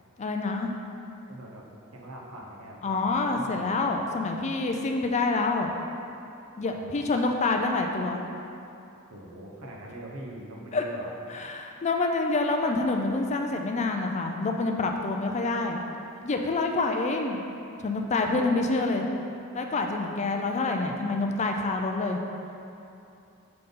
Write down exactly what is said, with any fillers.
อะไรนะอ๋อเสร็จแล้วสมัยพี่ซิ่งไปได้แล้วเยอะพี่ชนนกตายได้หลายตัวโอ้โหขนาดนี้แล้วพี่นกมันเยอะนกมันยังเยอะแล้วเหมือนถนนมันเพิ่งสร้างเสร็จไม่นานนะคะนกมันยังปรับตัวไม่ค่อยได้เหยียบแค่ร้อยกว่าเองชนนกตายเพื่อนยังไม่เชื่อเลยร้อยกว่าจริงแกร้อยเท่าไหร่เนี่ยทำไมนกตายคารถเลย